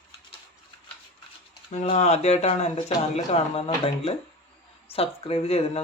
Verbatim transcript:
നിങ്ങൾ ആദ്യമായിട്ടാണ് എൻ്റെ ചാനൽ കാണുന്നതെന്നുണ്ടെങ്കിൽ സബ്സ്ക്രൈബ് ചെയ്തിട്ടുണ്ടെങ്കിൽ